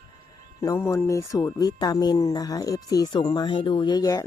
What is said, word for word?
น้องมนมีสูตรวิตามินนะคะ เอฟ ซี ส่งมาให้ดูเยอะแยะ